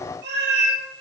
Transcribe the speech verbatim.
(no speech)